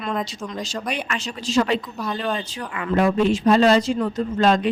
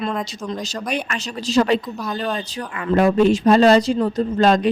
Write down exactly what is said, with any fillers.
কেমন আছো তোমরা সবাই? আশা করছি সবাই খুব ভালো আছো, আমরাও বেশ ভালো আছি। নতুন ব্লগে